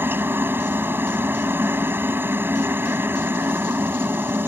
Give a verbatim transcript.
(no speech)